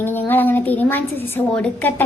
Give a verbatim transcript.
ഞങ്ങൾ അങ്ങനെ തീരുമാനിച്ച ശേഷം ഒടുക്കത്തെ